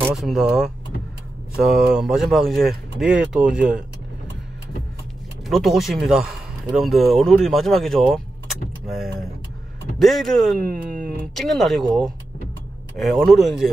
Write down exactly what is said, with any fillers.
반갑습니다. 자, 마지막 이제 내일 또 이제 로또 고시입니다. 여러분들 오늘이 마지막이죠. 네. 내일은 찍는 날이고, 예, 오늘은 이제